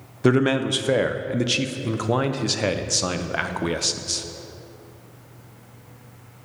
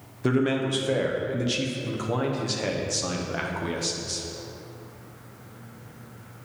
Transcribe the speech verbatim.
Their demand was fair, and the chief inclined his head in sign of acquiescence.